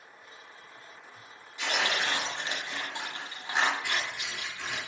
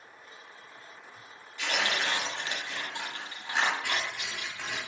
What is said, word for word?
(no speech)